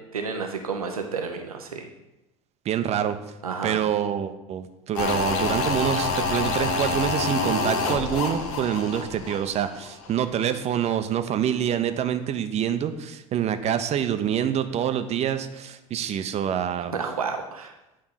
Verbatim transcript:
tienen así como ese término, sí. Bien raro, Ajá. pero, pero duran como unos tres, cuatro meses sin contacto alguno con el mundo exterior, o sea, no teléfonos, no familia, netamente viviendo en la casa y durmiendo todos los días, y sí, eso da... Ah, wow.